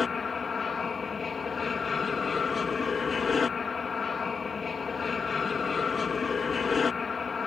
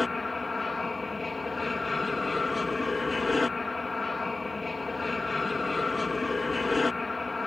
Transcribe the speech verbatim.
(no speech)